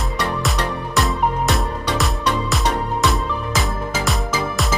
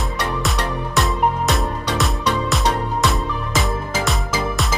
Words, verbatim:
(no speech)